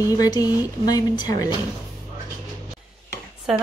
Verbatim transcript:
Are you ready momentarily?